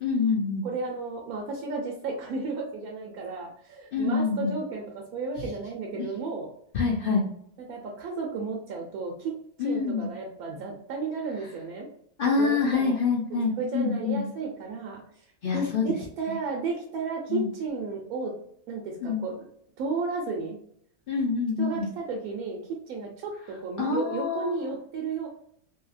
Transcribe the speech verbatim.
うんうんこれあの、まあ、私が実際借りるわけじゃないから、うん。うんマスト条うんうん。件とかそういうわけじゃないんだけれども、はいはい。なんかやっぱ家族持っちゃうと、キッうチンとかがん。やっぱ雑多になるんですよね。ああ、どうしてもはいはいはい。ぐちゃぐちゃになりうんうん。やすいから、いや、で、そうでできたすね。ら、できたらキッうん。チンを、なんていうんですか、うん。こう、通らずに、うんうんうんうん。人が来た時にキッチンがちょっとこう、よ、横に寄あってるよ